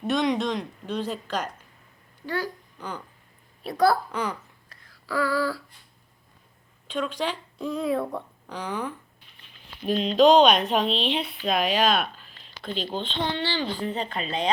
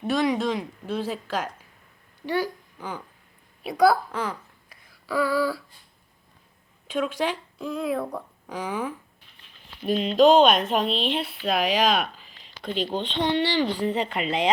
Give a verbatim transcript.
눈, 눈, 눈 색깔. 눈? 어. 이거? 어. 어. 초록색? 응, 요거. 어. 눈도 완성이 했어요. 그리고 손은 무슨 색 할래요?